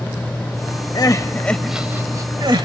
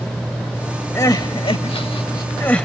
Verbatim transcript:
(no speech)